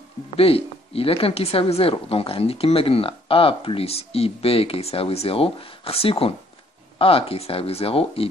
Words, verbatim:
بي إلا كان كيساوي زيرو دونك عندي كما قلنا أ بلس إي بي كيساوي زيرو، خص يكون أ كيساوي زيرو إي